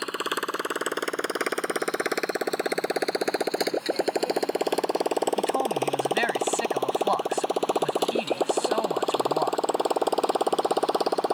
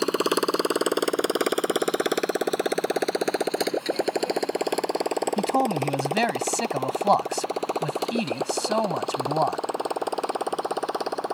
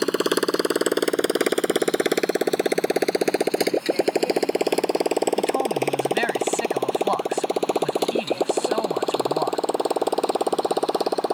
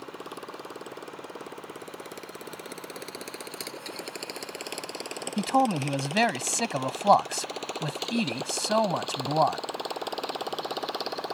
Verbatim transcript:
He told me he was very sick of a flux, with eating so much blood.